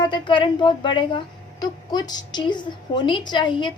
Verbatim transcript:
ज़्यादा करंट बहुत बढ़ेगा तो कुछ चीज़ होनी चाहिए